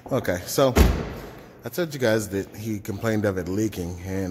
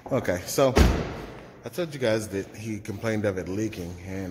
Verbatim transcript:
Okay, so I told you guys that he complained of it leaking, and